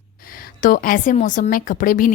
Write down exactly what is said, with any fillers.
तो ऐसे मौसम में कपड़े भी